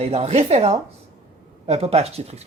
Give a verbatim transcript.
Et dans référence, un pas page titre, excusez.